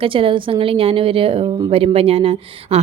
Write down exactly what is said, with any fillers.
ചില ദിവസങ്ങളിൽ ഞാൻ ഒരു വരുമ്പോൾ ഞാൻ